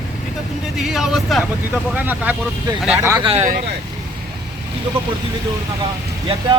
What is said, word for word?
तिथं तुमची ही अवस्था आहे. तिथं बघा ना काय परिस्थिती आहे. लोक पडतील याच्या